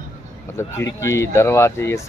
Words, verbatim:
मतलब खिड़की दरवाजे ये